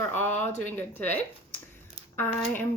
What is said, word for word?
We're all doing good today. I am